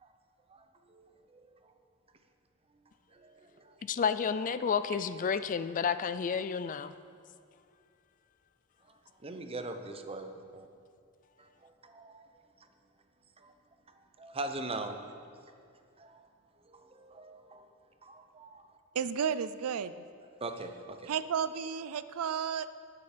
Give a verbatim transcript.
It's like your network is breaking, but I can hear you now. Let me get off this one. How's it now? It's good, it's good. Okay, okay. Hey, Kobe. Hey, Coach.